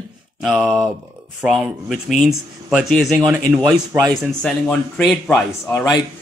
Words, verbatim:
uh, from which means purchasing on invoice price and selling on trade price. All right.